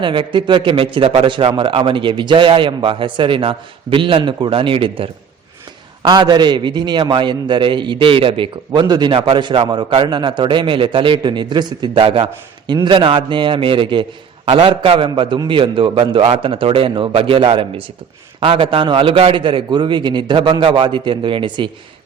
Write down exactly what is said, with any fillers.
ವ್ಯಕ್ತಿತ್ವಕ್ಕೆ ಮೆಚ್ಚಿದ ಪರಶುರಾಮರು ಅವನಿಗೆ ವಿಜಯ ಎಂಬ ಹೆಸರಿನ ಬಿಲ್ಲನ್ನು ಕೂಡ ನೀಡಿದ್ದರು. ಆದರೆ ವಿಧಿ ನಿಯಮ ಎಂದರೆ ಇದೇ ಇರಬೇಕು. ಒಂದು ದಿನ ಪರಶುರಾಮರು ಕರ್ಣನ ತೊಡೆ ಮೇಲೆ ತಲೆಯಿಟ್ಟು ನಿದ್ರಿಸುತ್ತಿದ್ದಾಗ ಇಂದ್ರನ ಆಜ್ಞೆಯ ಮೇರೆಗೆ ಅಲರ್ಕವೆಂಬ ದುಂಬಿಯೊಂದು ಬಂದು ಆತನ ತೊಡೆಯನ್ನು ಬಗೆಯಲಾರಂಭಿಸಿತು. ಆಗ ತಾನು ಅಲುಗಾಡಿದರೆ ಗುರುವಿಗೆ ನಿದ್ರಾಭಂಗವಾದೀತೆಂದು ಎಣಿಸಿ